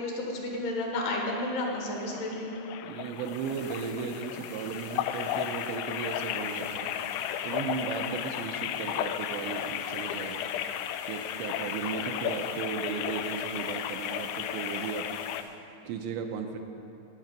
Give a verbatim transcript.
कुछ तो कुछ भी नहीं मिल रहा, ना आइटम मिल रहा, ना सर्विस मिल रही। नहीं, अगर वो डिलीवरी एजेंट से प्रॉब्लम है तो फिर वो कभी कभी ऐसे हो जाता है, तो वो हम बात करके सुनिश्चित करके आपको कॉल चले जाएगा कि क्या प्रॉब्लम है, तो फिर आपको डिलीवरी एजेंट से बात करना है, तो फिर वो भी आप कीजिएगा कॉन्फ्रेंस।